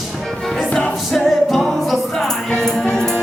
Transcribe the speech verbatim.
zawsze pozostanie.